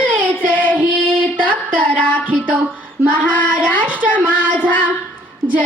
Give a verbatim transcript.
ही तप्त राखितो महाराष्ट्र माझा.